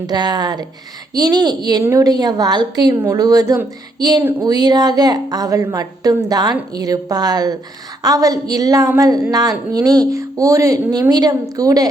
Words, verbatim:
என்றார். இனி என்னுடைய வாழ்க்கை முழுவதும் என் உயிராக அவள் மட்டும்தான் இருப்பாள். அவள் இல்லாமல் நான் இனி ஒரு நிமிடம் கூட